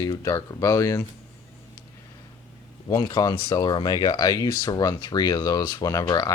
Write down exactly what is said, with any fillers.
Dark Rebellion. One Constellar Omega. I used to run three of those whenever